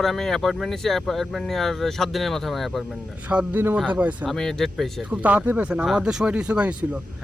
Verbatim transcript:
আমি অ্যাপয়েন্টমেন্ট নিয়েছি, অ্যাপয়েন্টমেন্ট নেওয়ার সাত দিনের মাথায় আমি অ্যাপয়েন্টমেন্ট সাত দিনের মধ্যে পাইছেন? আমি ডেট পেয়েছি। খুব তাড়াতাড়ি পেয়েছেন। আমাদের সময় রিসিভ হয়েছিল।